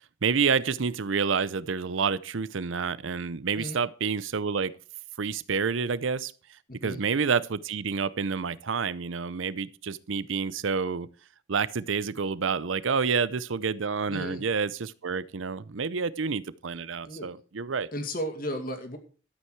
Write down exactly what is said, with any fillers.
Maybe I just need to realize that there's a lot of truth in that and maybe Mhm, stop being so, like, free-spirited, I guess, because mhm. maybe that's what's eating up into my time, you know? Maybe just me being so lackadaisical about, like, "Oh, yeah, this will get done," or, Mhm. "Yeah, it's just work," you know? Maybe I do need to plan it out, Yeah, so you're right. and so, yeah, like,